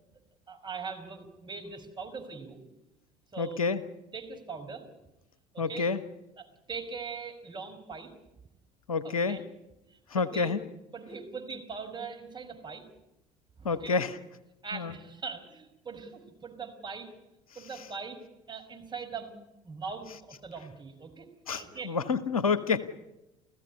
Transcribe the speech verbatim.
I have made this powder for you. So okay. Take this powder. Okay. okay. Uh, take a long pipe. Okay. Okay. okay. Put, the, put the powder inside the pipe. Okay. okay. And uh. put put the pipe put the pipe uh, inside the mouth of the donkey. Okay. Okay. okay.